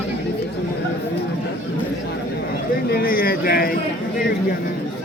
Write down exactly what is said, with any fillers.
निर्णय घ्यायचा आहे.